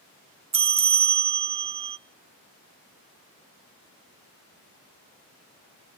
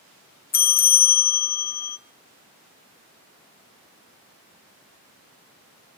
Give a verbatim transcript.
(no speech)